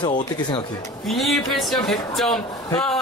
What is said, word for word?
어떻게 생각해요? 비닐 패션 백 점. 백... 아...